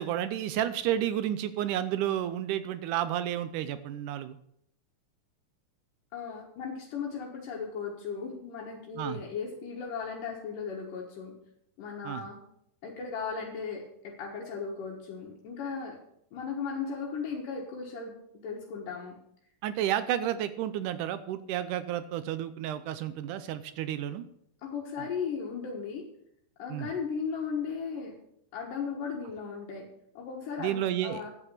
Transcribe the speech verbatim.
కూడా అంటే ఈ సెల్ఫ్ స్టడీ గురించి పోనీ అందులో ఉండేటువంటి లాభాలేముంటాయో చెప్పండి నాలుగు? ఆ! మనకిష్టమొచ్చినప్పుడు చదువుకోవచ్చు. మనకి ఆ! ఏ స్పీడ్‌లో కావాలంటే ఆ స్పీడ్‌లో చదువుకోవచ్చు. మన ఆ! ఎక్కడ కావాలంటే ఎ అక్కడ చదువుకోవచ్చు. ఇంకా మనకు మనం చదువుకుంటే ఇంకా ఎక్కువ విషయాలు తెలుసుకుంటాము. అంటే ఏకాగ్రత ఎక్కువుంటుందంటారా? పూర్తి ఏకాగ్రతతో చదువుకునే అవకాశం ఉంటుందా సెల్ఫ్ స్టడీలోను? హ్మ్. ఒక్కొక్కసారి ఉంటుంది. ఆహ్, హ్మ్. కానీ దీనిలో ఉండే అడ్డంకులు కూడా దీనిలో ఉంటాయి. ఒక్కొక్కసారి అద్ దీనిలో ఏ ఆహ్